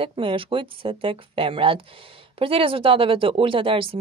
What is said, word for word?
tek meshkujt se tek femrat. Përti rezultateve të ulta të arsimit